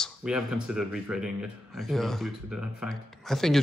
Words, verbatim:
We have considered regrading it, actually, yeah. due to that fact. I think it